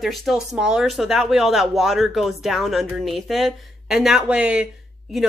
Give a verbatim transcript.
they're still smaller, so that way all that water goes down underneath it, and that way, you know,